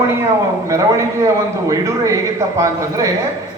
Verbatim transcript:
ಮೆರವಣಿಗೆಯ ಒಂದು ವೈಡೂರ್ಯ ಹೇಗಿತ್ತಪ್ಪ ಅಂತಂದ್ರೆ